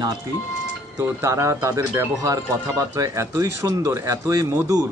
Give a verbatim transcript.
নাতি, তো তারা তাদের ব্যবহার কথাবার্তা এতই সুন্দর, এতই মধুর।